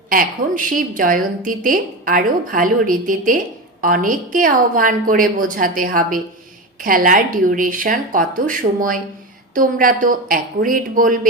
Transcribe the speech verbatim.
এখন শিব জয়ন্তীতে আরও ভালো রীতিতে অনেককে আহ্বান করে বোঝাতে হবে খেলার ডিউরেশন কত সময়। তোমরা তো অ্যাকুরেট বলবে।